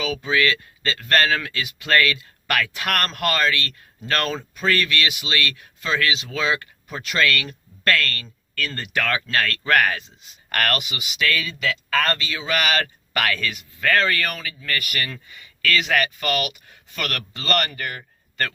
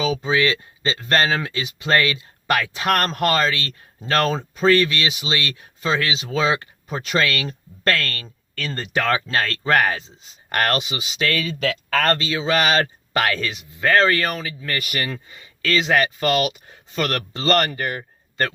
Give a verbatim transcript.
appropriate that Venom is played by Tom Hardy, known previously for his work portraying Bane in The Dark Knight Rises. I also stated that Avi Arad, by his very own admission, is at fault for the blunder